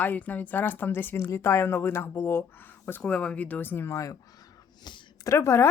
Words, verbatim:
навіть зараз там десь він літає, в новинах було, ось коли я вам відео знімаю. Треба